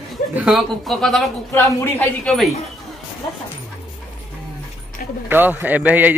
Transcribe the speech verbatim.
कुकुरा मुड़ी खाई क्यों भाई तो एबे